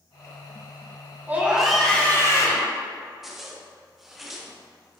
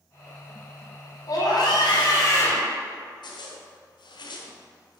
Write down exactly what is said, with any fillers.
(no speech)